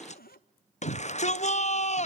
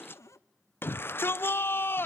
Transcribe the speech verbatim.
Come on!